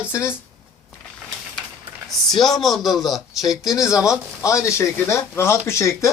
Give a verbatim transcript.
Siyah mandalda çektiğiniz zaman aynı şekilde rahat bir şekilde